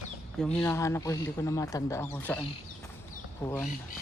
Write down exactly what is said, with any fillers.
Yung hinahanap ko hindi ko na matandaan kung saan kuwan.